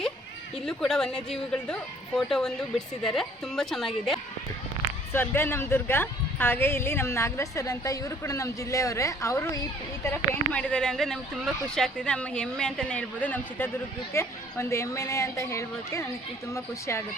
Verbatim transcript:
ಇಲ್ಲೂ ಕೂಡ ವನ್ಯಜೀವಿಗಳದ್ದು ಫೋಟೋ ಒಂದು ಬಿಡಿಸಿದ್ದಾರೆ, ತುಂಬ ಚೆನ್ನಾಗಿದೆ. ಸ್ವರ್ಗ ನಮ್ಮ ದುರ್ಗ. ಹಾಗೆ ಇಲ್ಲಿ ನಮ್ಮ ನಾಗರಾಜ್ ಸರ್ ಅಂತ, ಇವರು ಕೂಡ ನಮ್ಮ ಜಿಲ್ಲೆಯವರೇ. ಅವರು ಈ ಈ ಥರ ಪೇಂಟ್ ಮಾಡಿದ್ದಾರೆ ಅಂದರೆ ನಮ್ಗೆ ತುಂಬ ಖುಷಿ ಆಗ್ತಿದೆ. ನಮ್ಮ ಹೆಮ್ಮೆ ಅಂತಲೇ ಹೇಳ್ಬೋದು, ನಮ್ಮ ಚಿತ್ರದುರ್ಗಕ್ಕೆ ಒಂದು ಹೆಮ್ಮೆನೇ ಅಂತ ಹೇಳ್ಬೋದಕ್ಕೆ ನನಗೆ ತುಂಬ ಖುಷಿ ಆಗುತ್ತೆ.